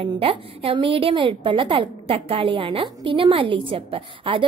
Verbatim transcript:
രണ്ട് മീഡിയം വലുപ്പമുള്ള തക്കാളിയാണ്. പിന്നെ മല്ലിച്ചപ്പ് അത്